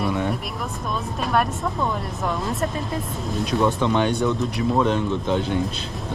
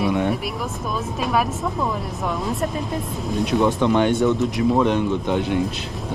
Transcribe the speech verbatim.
Né? É bem gostoso, tem vários sabores, ó, um e setenta e cinco. A gente gosta mais é o do de morango, tá, gente?